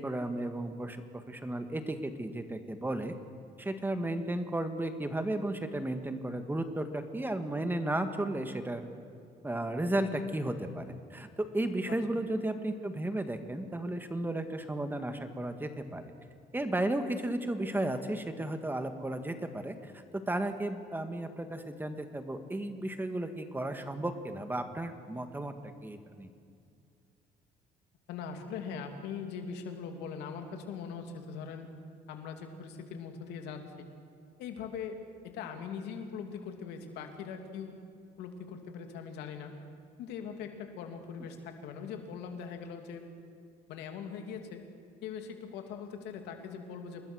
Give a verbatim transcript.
Decorum এবং প্রস- professional এটিকেটি যেটাকে বলে সেটা মেনটেন করবে কিভাবে এবং সেটা মেনটেন করার গুরুত্বটা কি আর মেনে না চললে সেটার রেজাল্টটা কি হতে পারে। তো এই আচ্ছা। বিষয়গুলো যদি আপনি একটু ভেবে দেখেন তাহলে সুন্দর একটা সমাধান আশা করা যেতে পারে। এর বাইরেও কিছু কিছু বিষয় আছে সেটা হয়তো আলাপ করা যেতে পারে। তো তার আগে আমি আপনার কাছে জানতে চাবো এই বিষয়গুলো কি করা সম্ভব কিনা বা আপনার মতামতটা কি এটা নিয়ে? না আসলে হ্যাঁ, আপনি যে বিষয়গুলো বললেন আমার কাছেও মনে হচ্ছে যে ধরেন আমরা যে পরিস্থিতির মধ্য দিয়ে যাচ্ছি, এইভাবে এটা আমি নিজেই উপলব্ধি করতে পেরেছি। বাকিরা কি উপলব্ধি করতে পেরেছে আমি জানি না। কিন্তু এভাবে একটা কর্মপরিবেশ থাকতে পারে না। ওই যে বললাম দেখা গেল যে মানে এমন হয়ে গিয়েছে, কেউ এসে একটু কথা বলতে চাইলে তাকে যে বলব যে